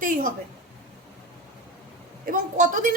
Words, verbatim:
করতেই হবে। এবং কতদিন